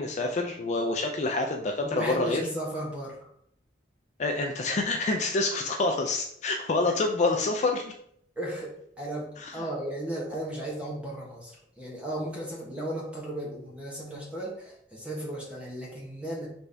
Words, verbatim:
نسافر و وشكل حياة الدكاترة ما برّه باحبش غير. السفر برّه. أ أنت أنت تسكت خالص ولا طِب ولا سفر؟ أنا آه، يعني أنا أنا مش عايز أقعد برّه مصر، يعني آه ممكن أسافر لو أنا أضطر بقى إن أنا أسافر أشتغل، أسافر وأشتغل، لكن إن أنا